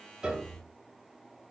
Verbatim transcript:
(no speech)